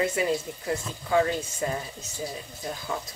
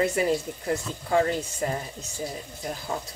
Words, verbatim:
The reason is because the curry is, uh, is, uh, is a hot